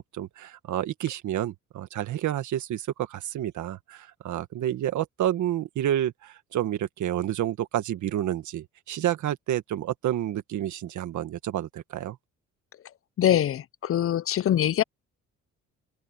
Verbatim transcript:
좀 어 익히시면 어 잘 해결하실 수 있을 것 같습니다. 아 근데 이제 어떤 일을 좀 이렇게 어느 정도까지 미루는지 시작할 때 좀 어떤 느낌이신지 한번 여쭤봐도 될까요? 네. 그 지금 얘기하